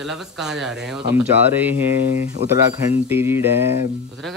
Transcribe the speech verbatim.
बस कहाँ जा रहे हैं? वो तो हम जा रहे हैं उत्तराखंड टिहरी डैम। उत्तराखंड